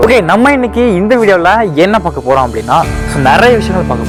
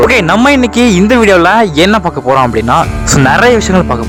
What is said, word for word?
okay, நம்ம இன்னைக்கு இந்த வீடியோவில் என்ன பார்க்க போகிறோம் அப்படின்னா நிறைய விஷயங்கள் பார்க்க